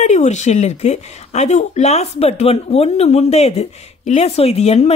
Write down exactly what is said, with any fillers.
முன்னாடி ஒரு ஷெல் இருக்குது, அது லாஸ்ட் பட் ஒன் ஒன்று முந்தையது இல்லையா. ஸோ இது என்